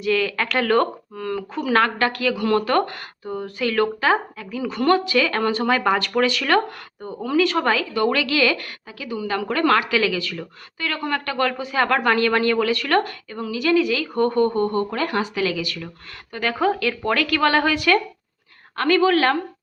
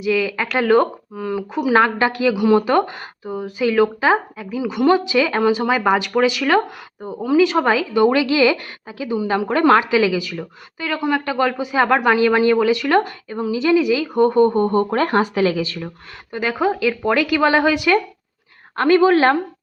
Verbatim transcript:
যে একটা লোক খুব নাক ডাকিয়ে ঘুমোতো, তো সেই লোকটা একদিন ঘুমোচ্ছে এমন সময় বাজ পড়েছিল, তো অমনি সবাই দৌড়ে গিয়ে তাকে দুমদাম করে মারতে লেগেছিল। তো এরকম একটা গল্প সে আবার বানিয়ে বানিয়ে বলেছিল এবং নিজে নিজেই হো হো হো হো করে হাসতে লেগেছিল। তো দেখো এরপরে কি বলা হয়েছে, আমি বললাম